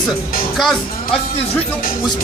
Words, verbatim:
Because as it is written, we